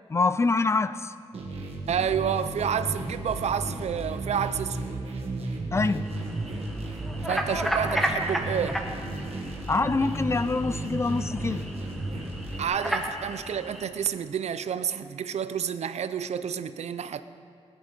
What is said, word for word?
ما هو في نوعين عدس. ايوه في عدس بجبه وفي عدس في عدس اسود. ايوه. فانت شوف انت بتحبه بايه؟ عادي ممكن نعمله نص كده ونص كده. عادي مفيش اي مشكله. يبقى انت هتقسم الدنيا شويه، مثلا هتجيب شويه رز من الناحيه دي وشويه رز من التانيين الناحيه